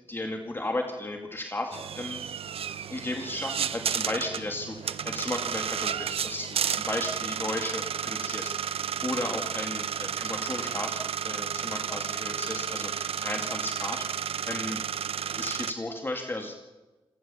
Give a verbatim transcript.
dir eine gute Arbeit, eine gute Schlafumgebung ähm, zu schaffen, also zum Beispiel, dass du dein Zimmer komplett verdunkelt, dass du zum Beispiel Geräusche reduzierst oder auch ein äh, Temperaturschlafzimmer äh, quasi reduzierst, also dreiundzwanzig Grad ähm, ist viel zu hoch zum Beispiel, also